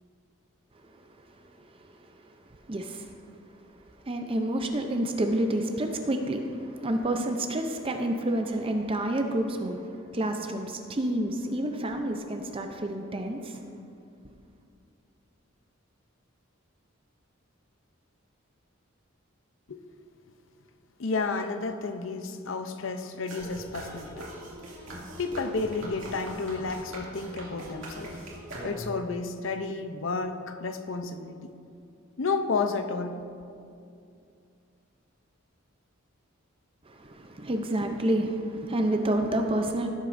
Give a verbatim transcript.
Yes, and emotional instability spreads quickly. One person's stress can influence an entire group's mood. Classrooms, teams, even families can start feeling tense. Yeah, another thing is how stress reduces personality. People barely get time to relax or think about themselves. It's always study, work, responsibility. No pause at all. Exactly. And without the personal